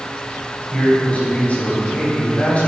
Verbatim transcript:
Here goes the beans of potato. That's